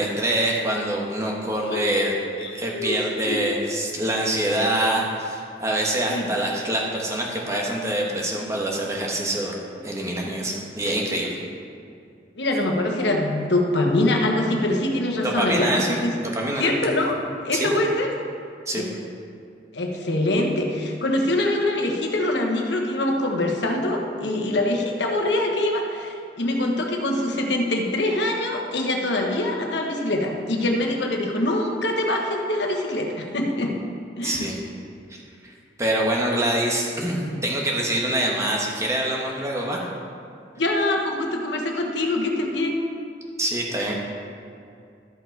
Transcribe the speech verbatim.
estrés, cuando uno corre, eh, pierde la ansiedad. A veces hasta las, las personas que padecen de depresión para hacer ejercicio eliminan eso. Y es increíble. Mira, no me acuerdo si era dopamina, algo así, pero sí tienes razón. Dopamina, sí. Dopamina. ¿Cierto, no? ¿Eso sí. Puede ser? Sí. Excelente. Conocí una vez una viejita en una micro que íbamos conversando y, y la viejita aburrida que iba y me contó que con sus setenta y tres años ella todavía andaba en bicicleta y que el médico le dijo, nunca te bajes de la bicicleta. Sí. Pero bueno, Gladys, tengo que recibir una llamada. Si quieres hablamos luego, ¿va? Ya, con gusto conversar contigo, que estés bien. Sí, está bien.